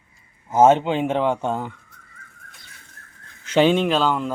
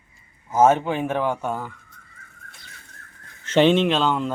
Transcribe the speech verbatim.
ఆరిపోయిన తర్వాత షైనింగ్ ఎలా ఉందా